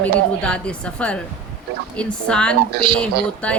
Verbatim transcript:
मेरी रुदाद सफ़र इंसान पे होता